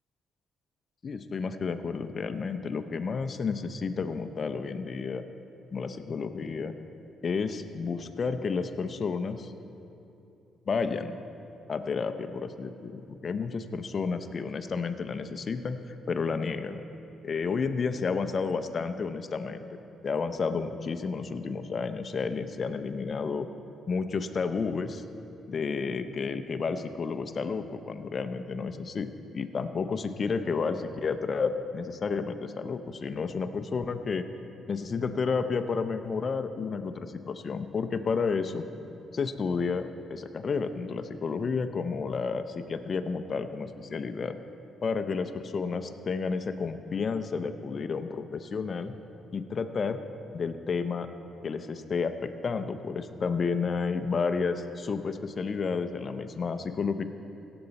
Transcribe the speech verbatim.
Sí, estoy más que de acuerdo realmente. Lo que más se necesita como tal hoy en día, como la psicología, es buscar que las personas vayan a terapia, por así decirlo, porque hay muchas personas que honestamente la necesitan, pero la niegan. Eh, hoy en día se ha avanzado bastante, honestamente, se ha avanzado muchísimo en los últimos años, se, ha eli- se han eliminado muchos tabúes de que el que va al psicólogo está loco, cuando realmente no es así. Y tampoco si quiere que va al psiquiatra necesariamente está loco, sino es una persona que necesita terapia para mejorar una que otra situación, porque para eso se estudia esa carrera, tanto la psicología como la psiquiatría como tal, como especialidad, para que las personas tengan esa confianza de acudir a un profesional y tratar del tema que les esté afectando. Por eso también hay varias subespecialidades en la misma psicología